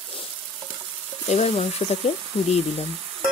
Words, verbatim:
এবার মাংসটাকে দিয়ে দিলাম।